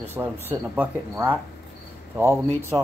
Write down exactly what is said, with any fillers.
Just let them sit in a bucket and rot till all the meat's off.